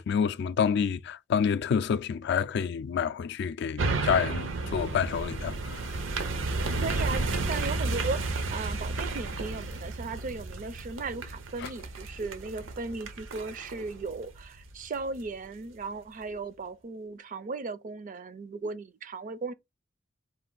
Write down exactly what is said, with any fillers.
没有什么当地当地的特色品牌可以买回去给家人做伴手礼啊？可以啊，像有很多呃保健品挺有名的，像它最有名的是麦卢卡蜂蜜，就是那个蜂蜜据说是有消炎，然后还有保护肠胃的功能。如果你肠胃功能